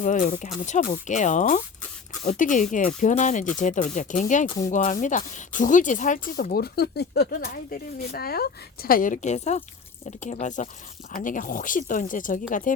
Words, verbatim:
이렇게 한번 쳐볼게요. 어떻게 이게 변하는지 저도 이제 굉장히 궁금합니다. 죽을지 살지도 모르는 이런 아이들입니다요. 자, 이렇게 해서 이렇게 해봐서 만약에 혹시 또 이제 저기가 되면